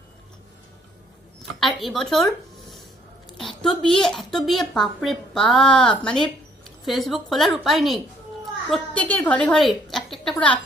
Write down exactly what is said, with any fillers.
আর এবছর এত বিয়ে এত বিয়ে বাপরে বাপ, মানে ফেসবুক খোলার উপায় নেই, প্রত্যেকের ঘরে ঘরে একটা একটা করে